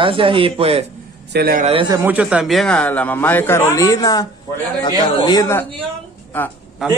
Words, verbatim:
Gracias y pues se le agradece mucho también a la mamá de Carolina, a Carolina, a, a